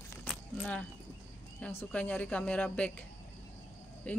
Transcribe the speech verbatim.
Nah, yang suka nyari kamera back.